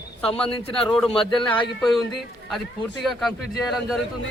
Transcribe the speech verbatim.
సంబంధించిన రోడ్డు మధ్యలోనే ఆగిపోయి ఉంది. అది పూర్తిగా కంప్లీట్ చేయడం జరుగుతుంది.